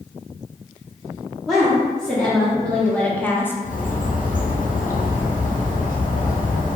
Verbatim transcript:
"Well," said Emma, willing to let it pass.